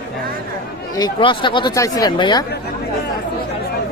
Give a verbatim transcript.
এই ক্রসটা কত চাইছিলেন ভাইয়া?